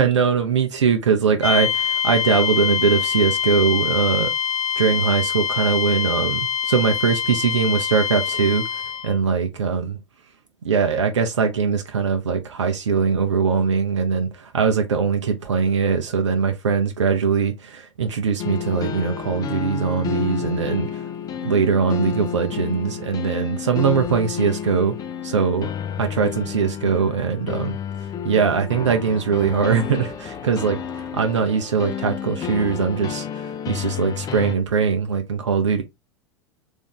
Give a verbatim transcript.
No, no, me too, because like I I dabbled in a bit of C S G O uh, during high school, kind of when um so my first P C game was StarCraft two, and like um yeah, I guess that game is kind of like high ceiling, overwhelming, and then I was like the only kid playing it, so then my friends gradually introduced me to like, you know, Call of Duty Zombies, and then later on League of Legends, and then some of them were playing C S G O, so I tried some C S G O, and um yeah, I think that game's really hard because like I'm not used to like tactical shooters. I'm just used to just like spraying and praying like in Call of Duty.